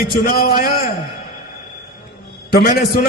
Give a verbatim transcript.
चुनाव आया है तो मैंने सुना